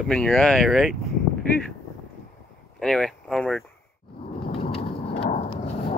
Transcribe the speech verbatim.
in your eye, right? Whew. Anyway, onward.